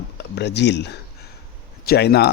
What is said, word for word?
Brazil, China